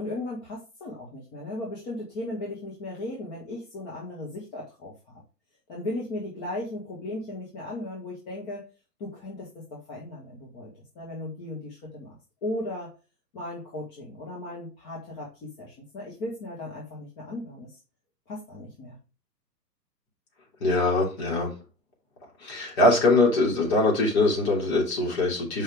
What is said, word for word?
Und irgendwann passt es dann auch nicht mehr. Ne? Über bestimmte Themen will ich nicht mehr reden, wenn ich so eine andere Sicht da drauf habe. Dann will ich mir die gleichen Problemchen nicht mehr anhören, wo ich denke, du könntest es doch verändern, wenn du wolltest, ne? Wenn du die und die Schritte machst. Oder mal ein Coaching oder mal ein paar Therapie-Sessions. Ne? Ich will es mir dann einfach nicht mehr anhören. Es passt dann nicht mehr. Ja, ja. Ja, es kann nat da natürlich, ne, das sind dann jetzt so vielleicht so tiefe